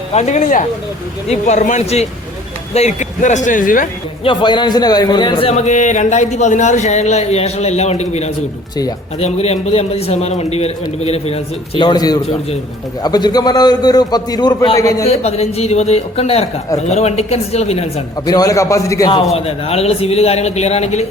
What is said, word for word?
കണ്ടിക്കണില്ല ഈ പെർമണൻസി ഫൈനാൻസിന്റെ ഫൈനാൻസ് നമുക്ക് രണ്ടായിരത്തി പതിനാറ് ശേഷമുള്ള എല്ലാ വണ്ടിക്കും ഫിനാൻസ് കിട്ടും ചെയ്യാം. അത് നമുക്ക് എൺപത് എൺപത് ശതമാനം വണ്ടി വണ്ടി ഫിനാൻസ് ലോൺ ചെയ്ത് കൊടുക്കും. അപ്പൊ ചുരുക്കം പറഞ്ഞവർക്ക് ഒരു പത്ത് ഇരുപത് റുപ്യ പതിനഞ്ച് ഇരുപത് ഒക്കെ ഇറക്കാം. ഓരോ വണ്ടിക്കനുസരിച്ചുള്ള ഫിനാൻസ് ആണ്. പിന്നെ കപ്പാസിറ്റി ആളുകൾ സിവിൽ കാര്യങ്ങൾ ക്ലിയർ ആണെങ്കിൽ